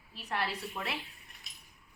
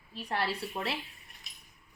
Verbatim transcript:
ఈ శారీస్ కూడా